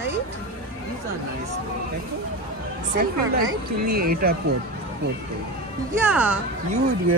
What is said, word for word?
Right? These are nice. Silver, like, right? To me, it's a port. port yeah. You would wear